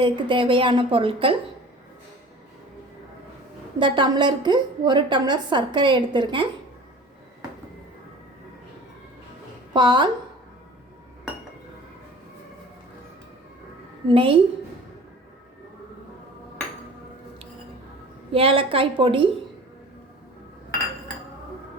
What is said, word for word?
இதுக்கு தேவையான பொருட்கள், இந்த டம்ளருக்கு ஒரு டம்ளர் சர்க்கரை எடுத்திருக்கேன், பால், நெய், ஏலக்காய் பொடி,